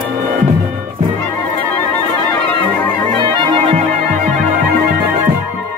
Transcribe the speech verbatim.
(no speech)